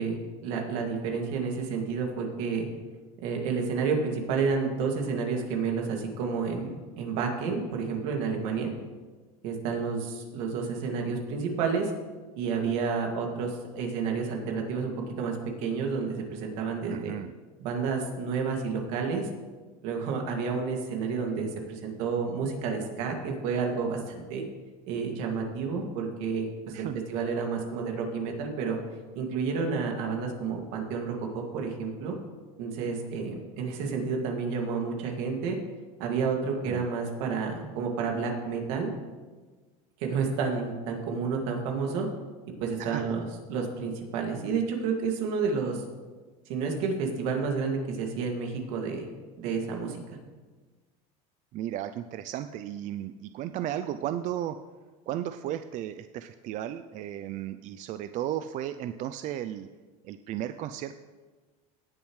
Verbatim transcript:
Eh, la la diferencia en ese sentido fue que, eh, el escenario principal eran dos escenarios gemelos, así como en en Wacken, por ejemplo, en Alemania, que están los los dos escenarios principales, y había otros escenarios alternativos un poquito más pequeños, donde se presentaban desde Ujú. bandas nuevas y locales. Luego había un escenario donde se presentó música de ska, que fue algo bastante, eh, llamativo, porque, pues, el festival era más como de rock y metal, pero incluyeron a a bandas como Panteón Rococó, por ejemplo. Entonces, eh, en ese sentido también llamó a mucha gente. Había otro que era más para como para black metal, que no es tan tan común o tan famoso, y pues estaban los los principales. Y de hecho creo que es uno de los, si no es que el festival más grande que se hacía en México de de esa música. Mira, qué interesante. Y, y cuéntame algo, ¿cuándo, cuándo fue este, este festival? Em, y sobre todo, ¿fue entonces el, el primer concierto